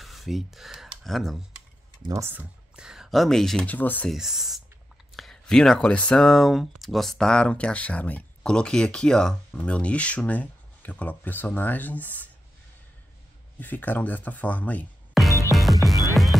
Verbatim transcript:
Perfeito. Ah, não. Nossa. Amei, gente, vocês. Viram a coleção? Gostaram? O que acharam aí? Coloquei aqui, ó, no meu nicho, né? Que eu coloco personagens. E ficaram desta forma aí.